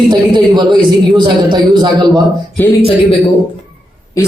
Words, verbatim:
ತೆಗಿತಾ ಇದೀವಲ್ವಾ, ಈಗ ಯೂಸ್ ಆಗುತ್ತಾ ಯೂಸ್ ಆಗಲ್ವಾ, ಏನಕ್ಕೆ ತೆಗಿಬೇಕು, ಈ